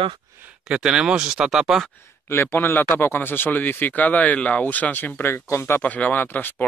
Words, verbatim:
que tenemos esta tapa. Le ponen la tapa cuando está solidificada y la usan siempre con tapa si la van a transportar.